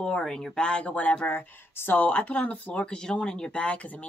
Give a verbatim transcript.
or in your bag or whatever. So I put it on the floor because you don't want it in your bag because it